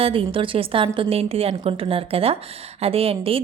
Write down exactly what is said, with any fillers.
దీంతో చేస్తూ ఉంటుంది ఏంటిది అనుకుంటున్నారు కదా, అదే అండి